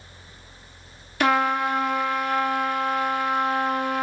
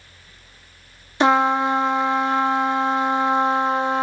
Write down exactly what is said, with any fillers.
(no speech)